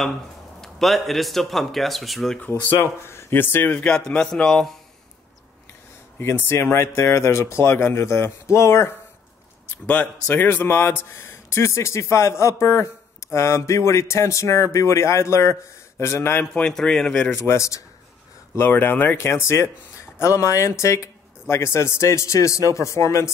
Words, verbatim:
Um, but it is still pump gas, which is really cool. So you can see we've got the methanol. You can see them right there. There's a plug under the blower. But so here's the mods: two sixty-five upper, um, B. Woody tensioner, B. Woody idler. There's a nine point three Innovators West lower down there. You can't see it. L M I intake. Like I said, stage two, snow performance.